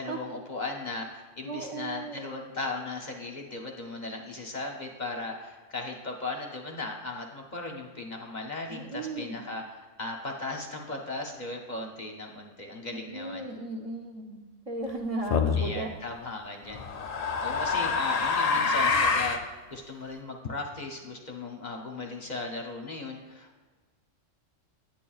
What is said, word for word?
dalawang upuan na imbis na Oo. dalawang tao nasa gilid, 'di ba, dun mo nalang isasabit para kahit papaano, 'di ba, naaangat mo pa rin yung pinakamalalim ta's Mm. pinaka, ah, pataas ng pataas, 'di ba, paunti ng unti. Ang galing naman. Mm, mm. Kaya nga Ayan, kumbaga tama ka diyan. Oo, kasi, ah, yun nga minsan pagka gusto mo rin mag-practice, gusto mong, ah, gumaling sa laro na yun,